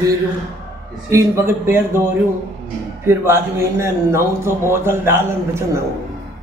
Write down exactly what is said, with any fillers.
ये जो तीन बकेट पैर धो रही हूँ, फिर बाद में इन्हें नौ सौ बोतल डालन बचन